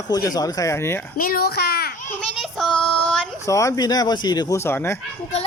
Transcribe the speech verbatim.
ครูจะสอนใครอันนี้ไม่รู้ค่ะครูไม่ได้สอนสอนปีหน้าป.สี่เดี๋ยวครูสอนนะ